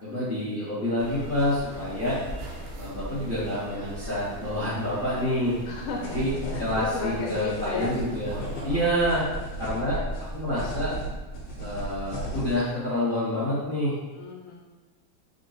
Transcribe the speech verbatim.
Coba dilobi lagi Pak, supaya uh, Bapak juga nggak menyiksa bawahan Bapak nih. Jadi relasi ke klien juga. Iya, karena aku merasa uh, udah keterlaluan banget nih.